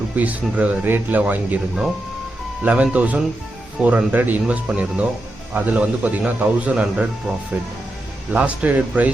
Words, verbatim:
ருபீஸ்ன்ற ரேட்டில் வாங்கியிருந்தோம். Eleven thousand four hundred invest பண்ணியிருந்தோம். அதில் வந்து பார்த்திங்கன்னா thousand hundred profit. Last traded price